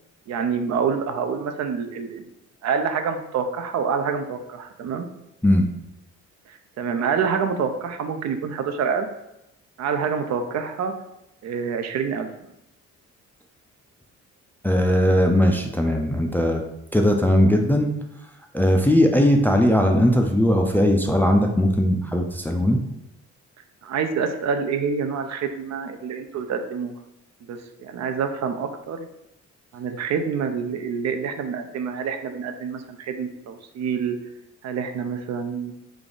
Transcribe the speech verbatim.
يعني ما اقول هقول مثلا ال- ال- اقل حاجه متوقعها واعلى حاجه متوقعها. تمام. امم. تمام، اقل حاجه متوقعها ممكن يكون حداشر ألف، اعلى حاجه متوقعها آه، عشرين ألف. آه ماشي تمام، انت كده تمام جدا. آه في اي تعليق على الانترفيو او في اي سؤال عندك ممكن حابب تسألوني؟ عايز اسال ايه هي نوع الخدمه اللي انتوا بتقدموها؟ بس يعني عايز افهم اكتر عن الخدمة اللي, اللي اللي احنا بنقدمها. هل احنا بنقدم مثلا خدمة توصيل؟ هل احنا مثلا